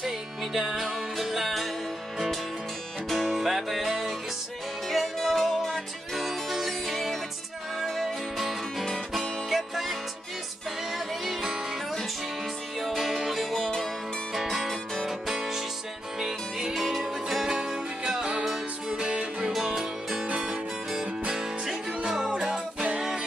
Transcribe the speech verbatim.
take me down the line. My bag is sinking low, I do believe it's time. Get back to Miss Fanny, know that she's the only one. She sent me here with her regards for everyone. Take a load off Fanny,